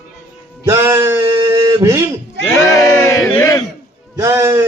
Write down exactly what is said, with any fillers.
जय Bhim, जय Bhim, जय